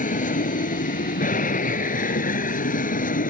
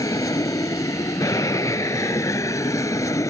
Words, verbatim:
(no speech)